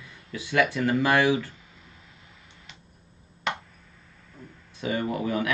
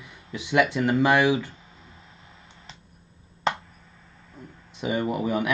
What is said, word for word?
Just selecting the mode. So what are we on?